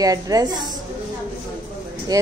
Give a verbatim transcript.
address